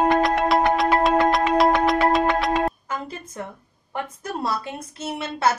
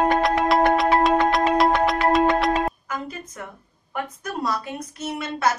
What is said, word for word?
Ankit sir, what's the marking scheme in pattern